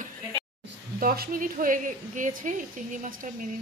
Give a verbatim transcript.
দশ মিনিট হয়ে গিয়েছে চিংড়ি মাছটা মেরিনেট